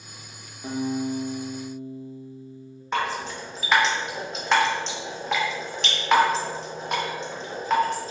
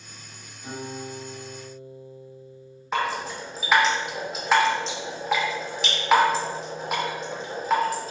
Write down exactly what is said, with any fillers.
(no speech)